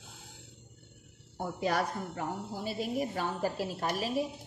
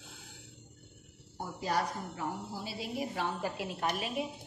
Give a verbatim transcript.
और प्याज हम ब्राउन होने देंगे, ब्राउन करके निकाल लेंगे।